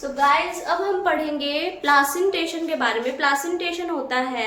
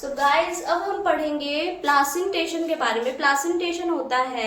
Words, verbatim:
तो गाइस अब हम पढ़ेंगे प्लासेंटेशन के बारे में। प्लासेंटेशन होता है